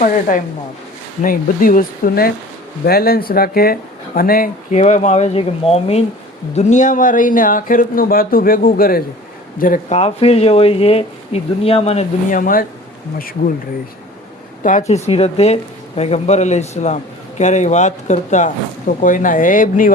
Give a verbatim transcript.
માટે ટાઈમમાં નહીં, બધી વસ્તુને બેલેન્સ રાખે. અને કહેવામાં આવે છે કે મોમીન દુનિયામાં રહીને આખિરતનું બાતું ભેગું કરે છે, જ્યારે કાફિર જે હોય છે એ દુનિયામાં ને દુનિયામાં જ મશગુલ રહે છે. તો આ છે સીરતે પૈગંબર અલૈહિસ્સલામ. ક્યારેય વાત કરતા તો કોઈના ઐબની